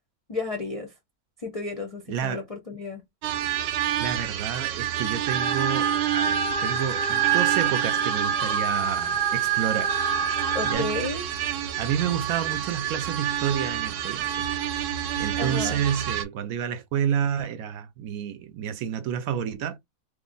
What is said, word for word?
viajarías si tuvieras así como la La, oportunidad? la verdad es que yo tengo, a ver, tengo dos épocas que me gustaría explorar, Ok, ¿ya? A mí me gustaban mucho las clases de historia en el colegio. ajá, Entonces, eh, cuando iba a la escuela, era mi, mi asignatura favorita.